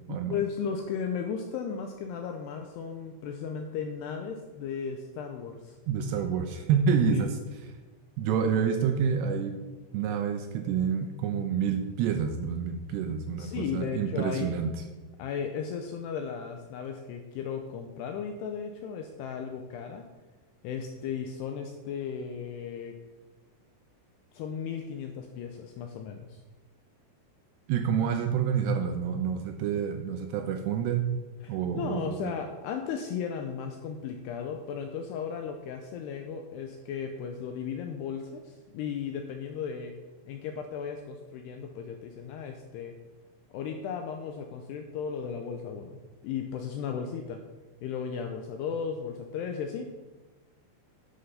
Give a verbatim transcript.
Bueno. Pues los que me gustan más que nada armar son precisamente naves de Star Wars. De Star Wars. Y esas, yo, yo he visto que hay naves que tienen como mil piezas, dos mil piezas, una sí, cosa impresionante. Hay, hay, esa es una de las naves que quiero comprar ahorita, de hecho, está algo cara. Este, y son este. Son mil quinientas piezas, más o menos. ¿Y cómo haces por organizarlas? ¿No, no, se, te, no se te refunden? O... No, o sea, antes sí era más complicado, pero entonces ahora lo que hace Lego es que pues lo divide en bolsas y dependiendo de en qué parte vayas construyendo, pues ya te dicen, ah, este, ahorita vamos a construir todo lo de la bolsa uno. Y pues es una bolsita. Y luego ya bolsa dos, bolsa tres y así.